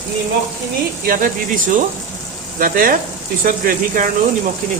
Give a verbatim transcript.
নিমখখিনি ইয়াতে দি দিছোঁ যাতে পিছত গ্ৰেভিৰ কাৰণেও নিমখখিনি